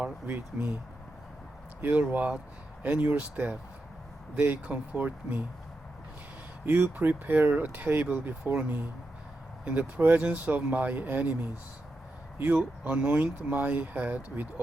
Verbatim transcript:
are with me. Your rod and your staff, they comfort me. You prepare a table before me in the presence of my enemies. You anoint my head with